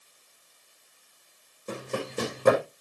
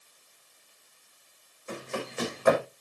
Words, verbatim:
(no speech)